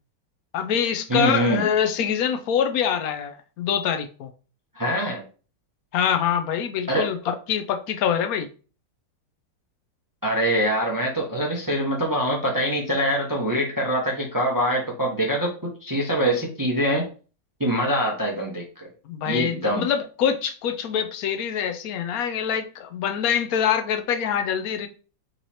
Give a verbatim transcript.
अभी इसका हम्म। Season four भी आ रहा है दो तारीख को। है। हाँ हाँ भाई, अरे बिल्कुल पक्की पक्की खबर है भाई। अरे यार मैं तो अरे से मतलब हमें पता ही नहीं चला यार, तो वेट कर रहा था कि कब आए तो कब देखा, तो कुछ ये सब ऐसी चीजें हैं कि मजा आता है एकदम देख कर। भाई तो एकदम। मतलब कुछ कुछ वेब सीरीज ऐसी है ना, लाइक बंदा इंतजार करता है कि हाँ जल्दी